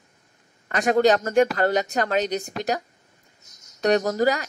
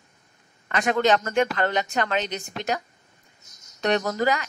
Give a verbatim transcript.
আশা করি আপনাদের ভালো লাগছে আমার এই রেসিপিটা। তবে বন্ধুরা